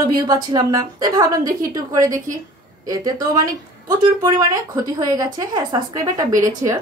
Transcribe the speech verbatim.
View পাচ্ছিলাম না, তাই ভাবলাম দেখি একটু করে দেখি। এতে তো মানে প্রচুর পরিমাণে ক্ষতি হয়ে গেছে। হ্যাঁ, সাবস্ক্রাইবারটা বেড়েছে